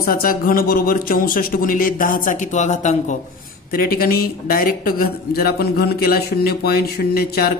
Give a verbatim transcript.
कंसाचा घन बरोबर चौसष्ट गुणिले दहाचा कितवा घातांक. तर या ठिकाणी डायरेक्ट जर आपण घन केला शून्य पॉईंट शून्य चार